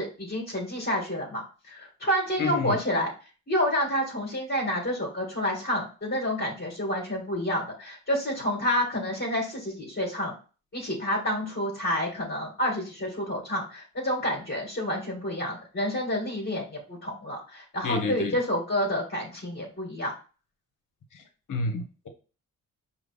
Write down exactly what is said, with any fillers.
已经沉寂下去了嘛，突然间又火起来，又让他重新再拿这首歌出来唱的那种感觉是完全不一样的。就是从他可能现在四十几岁唱，比起他当初才可能二十几岁出头唱，那种感觉是完全不一样的，人生的历练也不同了，然后对于这首歌的感情也不一样。嗯。